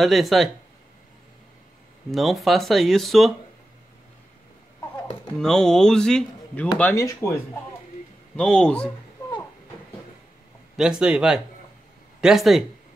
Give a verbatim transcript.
Sai daí, sai. Não faça isso. Não ouse derrubar minhas coisas. Não ouse. Desce daí, vai. Desce daí.